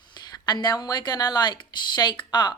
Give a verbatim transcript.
And then we're gonna like shake up